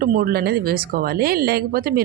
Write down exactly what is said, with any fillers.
Correct మూడులో అనేది వేసుకోవాలి. లేకపోతే మీరు